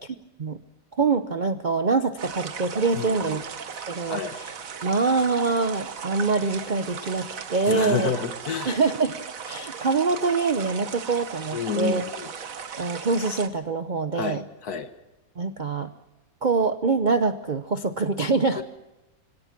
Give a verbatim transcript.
もう本かなんかを何冊か借りて、とりあえず読んでみたんですけど、はい。まあ、あんまり理解できなくて、株はとりあえずやめとこうと思って、うん。あの投資信託の方で、はい。はい。なんか、こうね、長く細くみたいな